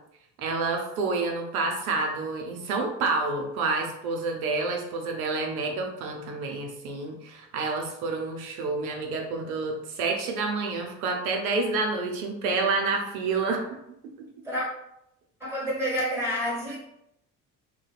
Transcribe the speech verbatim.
Ela foi ano passado em São Paulo com a esposa dela. A esposa dela é mega fã também, assim. Aí elas foram no show. Minha amiga acordou sete da manhã, ficou até dez da noite em pé lá na fila. Pra poder pegar grade.